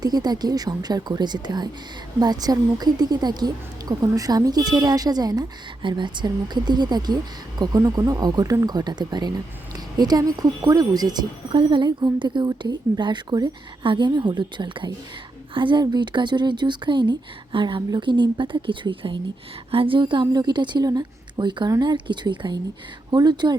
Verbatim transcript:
দিকে তাকিয়ে সংসার করে যেতে হয়। বাচ্চার মুখের দিকে তাকিয়ে কখনো স্বামীকে ছেড়ে আসা যায় না, আর বাচ্চার মুখের দিকে তাকিয়ে কখনো কোনো অঘটন ঘটাতে পারে না। এটা আমি খুব করে বুঝেছি। সকালবেলায় ঘুম থেকে উঠে ব্রাশ করে আগে আমি হলুদ জল খাই। আজ আর বিট গাজরের জুস খাইনি, আর আমলকি নিম পাতা কিছুই খাইনি। আজ যেহেতু আমলকিটা ছিল না, ওই কারণে আর কিছুই খাইনি। হলুদ জল